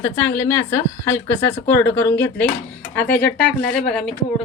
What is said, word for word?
तर चांगलं मी असं हलकंसं असं कोरडं करून घेतले. आता याच्यात टाकणार आहे बघा मी थोडं